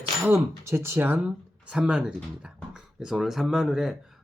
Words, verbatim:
처음 채취한 산마늘입니다. 그래서 오늘 산마늘에